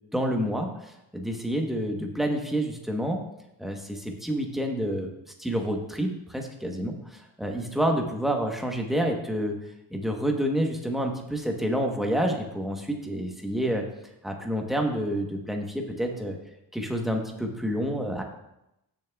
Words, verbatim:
dans le mois, d'essayer de de planifier justement, heu, ces ces petits week-ends, heu, style road trip presque quasiment, heu, histoire de pouvoir, heu, changer d'air et te et de redonner justement un petit peu cet élan au voyage et pour ensuite essayer, heu, à plus long terme de de planifier peut-être, heu, quelque chose d'un petit peu plus long, heu, à